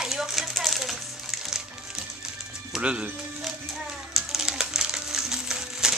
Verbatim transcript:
You open the presents. What is it?